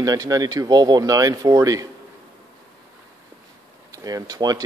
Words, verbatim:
nineteen ninety-two Volvo nine forty and twenty.